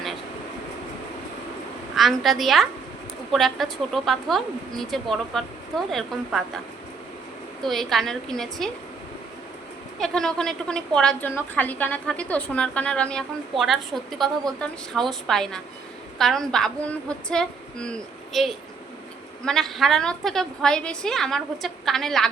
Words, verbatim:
আংটা দিয়া উপরে একটা ছোট পাথর, নিচে বড় পাথর, এরকম পাতা। তো এই কানের কিনেছি। এখানে ওখানে একটুখানি পরার জন্য, খালি কানে থাকি তো, সোনার কানের আমি এখন পরার সত্যি কথা বলতে আমি সাহস পাই না। কারণ বাবুন হচ্ছে এই মানে হারানোর থেকে ভয় বেশি আমার হচ্ছে কানে লাগ